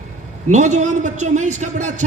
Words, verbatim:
नौजवान बच्चों में इसका बड़ा अच्छा